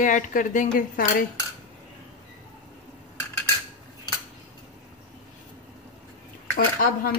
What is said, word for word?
Add कर देंगे सारे। और अब हम